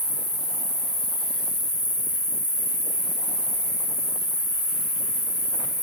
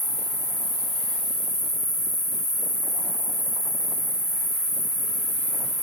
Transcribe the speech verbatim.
(no speech)